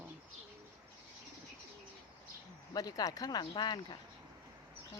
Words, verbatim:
บรรยากาศข้างหลังบ้านค่ะข้าง